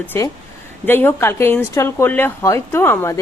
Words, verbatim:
যাই হোক, কালকে ইনস্টল করলে হয়তো আমাদের